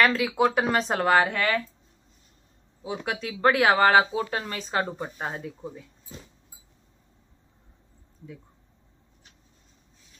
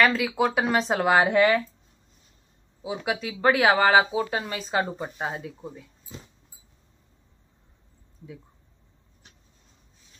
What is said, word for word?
Camry cotton में सलवार है और कति बढ़िया वाला कॉटन में इसका दुपट्टा है। देखो बे, देखो